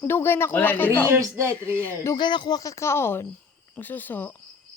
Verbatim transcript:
Dugay na kuha ka three years na, three years. Dugay na kuha ka kaon. Ang suso.